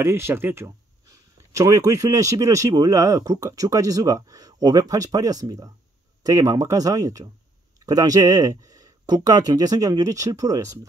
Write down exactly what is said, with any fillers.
이 시작됐죠. 천구백구십칠 년 십일월 십오일 날 국가, 주가지수가 오백팔십팔이었습니다. 되게 막막한 상황이었죠. 그 당시에 국가 경제성장률이 칠 퍼센트였습니다.